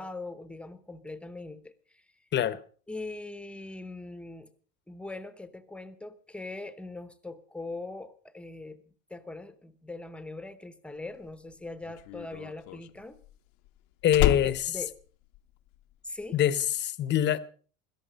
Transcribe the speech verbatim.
digamos, completamente. Claro. Y mm, bueno, ¿qué te cuento? Que nos tocó, eh, ¿te acuerdas de la maniobra de Cristaler? No sé si allá todavía la aplican. De, Es. ¿Sí? Des- la-